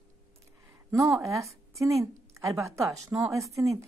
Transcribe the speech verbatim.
ناقص اتنين، أربعتاشر ناقص اتنين